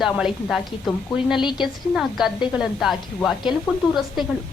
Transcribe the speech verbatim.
ಮಳೆಯಿಂದಾಗಿ ತುಮಕೂರಿನಲ್ಲಿ ಕೆಸರಿನ ಗದ್ದೆಗಳಂತಾಗಿರುವ ಕೆಲವೊಂದು ರಸ್ತೆಗಳು